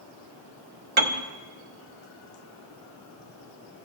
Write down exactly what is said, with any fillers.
(no speech)